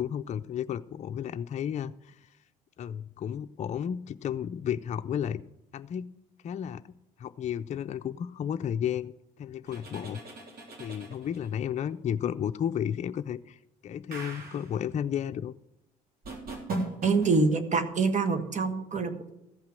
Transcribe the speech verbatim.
Cũng không cần tham gia câu lạc bộ, với lại anh thấy uh, ừ, cũng ổn chỉ trong việc học, với lại anh thấy khá là học nhiều cho nên anh cũng có, không có thời gian tham gia câu lạc bộ. Thì không biết là nãy em nói nhiều câu lạc bộ thú vị thì em có thể kể thêm câu lạc bộ em tham gia được không? Em thì hiện tại em đang ở trong câu lạc bộ